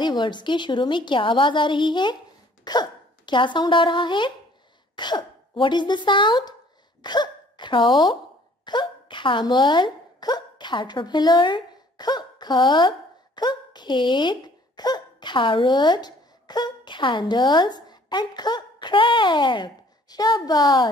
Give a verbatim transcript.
Words के शुरू में क्या आवाज आ रही है? ख। क्या साउंड आ रहा है? ख। What is the sound? ख। crow, ख। camel, ख। caterpillar, ख। cup, ख। cake, ख। carrot, ख। candles and ख। crab. शाबाश.